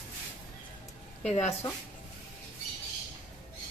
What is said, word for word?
pedazo